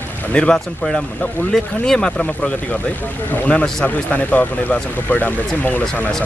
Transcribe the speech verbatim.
निर्वाचन परिणामभन्दा उल्लेखनीय मात्रामा प्रगति गर्दै उनासी सालको स्थानीय तहको निर्वाचनको परिणामले चाहिँ मङ्गोलिया